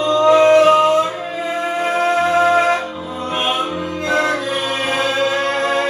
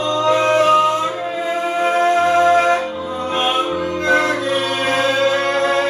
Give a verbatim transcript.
(no speech)